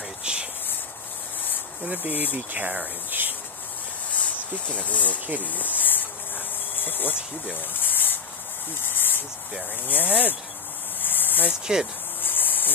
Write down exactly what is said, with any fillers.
carriage. In the baby carriage. Speaking of little kitties, look what's he doing. He's, he's burying a head. Nice kid.